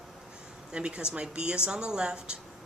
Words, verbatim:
Then because my B is on the left,